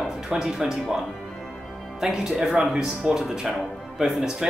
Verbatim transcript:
For twenty twenty-one. Thank you to everyone who's supported the channel, both in Australia